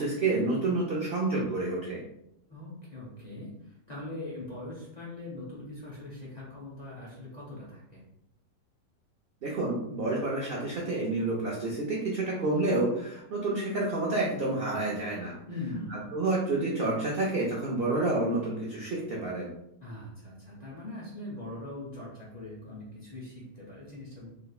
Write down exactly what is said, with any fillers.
মস্তিষ্কে নতুন নতুন সংযোগ গড়ে ওঠে। ওকে, ওকে। তাহলে বয়স বাড়লে নতুন কিছু আসলে শেখার ক্ষমতা আসলে কতটা থাকে? দেখুন, বয়স বাড়ার সাথে সাথে নিউরোপ্লাস্টিসিটি কিছুটা কমলেও নতুন শেখার ক্ষমতা একদম হারায় যায় না। হুম। আগ্রহ আর যদি চর্চা থাকে তখন বড়রাও নতুন কিছু শিখতে পারেন। আচ্ছা, আচ্ছা। তার মানে আসলে বড়রাও চর্চা করে অনেক কিছুই শিখতে পারে। জিনিসটা